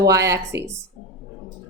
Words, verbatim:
y-axis.